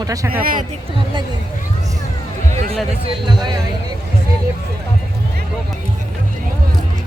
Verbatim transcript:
মোটা শাখা হ্যাঁ দেখতে ভালো লাগে এগুলা দেখতে ভালো লাগে